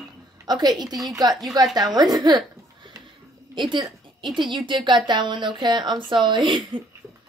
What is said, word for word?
Okay, Ethan, you got you got that one. Ethan, Ethan, you did got that one. Okay, I'm sorry.